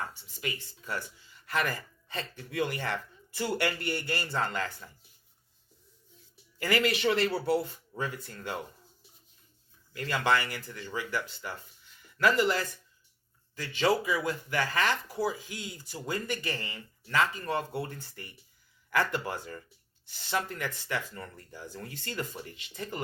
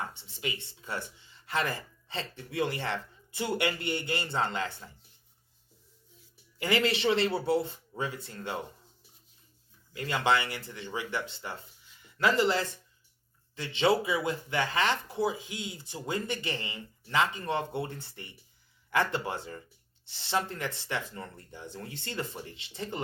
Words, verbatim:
some space, because how the heck did we only have two N B A games on last night? And they made sure they were both riveting, though. Maybe I'm buying into this rigged up stuff. Nonetheless, the Joker with the half-court heave to win the game, knocking off Golden State at the buzzer. Something that Steph normally does. And when you see the footage, take a look.